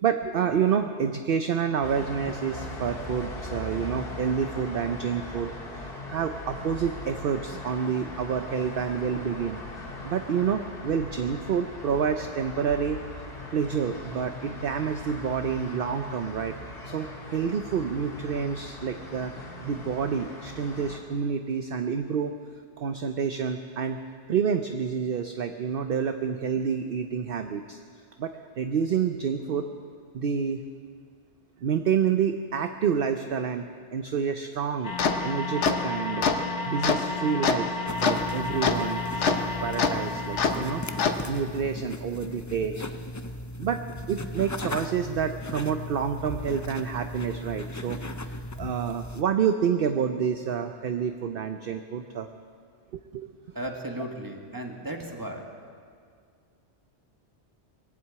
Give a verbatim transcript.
But uh, you know, education and awareness is for foods, uh, you know, healthy food and junk food have opposite efforts on the our health and well-being. But you know, well, junk food provides temporary pleasure, but it damages the body in long term, right? So healthy food nutrients like the the body strengthens immunities and improve concentration and prevents diseases like you know developing healthy eating habits. But reducing junk food, the maintaining the active lifestyle and ensure a strong, energetic and disease-free life for everyone should prioritize like you know nutrition over the taste. But it makes choices that promote long-term health and happiness, right? So, uh, what do you think about this uh, healthy food and junk food? Sir? Absolutely. And that's why